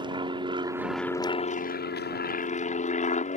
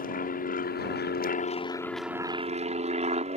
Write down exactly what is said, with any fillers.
(no speech)